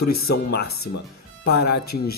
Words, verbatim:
destruição máxima para atingir